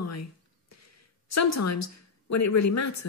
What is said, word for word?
Sometimes, when it really matters,